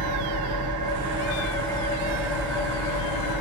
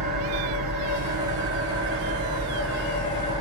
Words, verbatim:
(no speech)